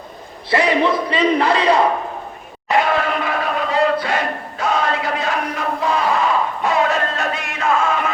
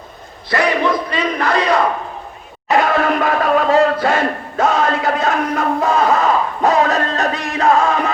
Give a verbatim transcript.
সেই মুসলিম নারীরা এগারো নম্বর বলছেন